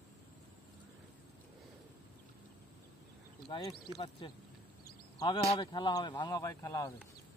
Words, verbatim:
গায়ে কি পাচ্ছে? হবে হবে খেলা হবে, ভাঙা পায়ে খেলা হবে।